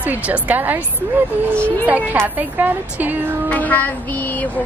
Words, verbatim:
We just got our smoothies at Cafe Gratitude. I have the